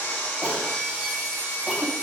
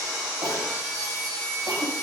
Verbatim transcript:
(no speech)